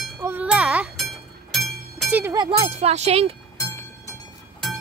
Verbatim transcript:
Over there, I see the red lights flashing.